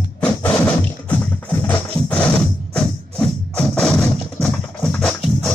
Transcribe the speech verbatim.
(no speech)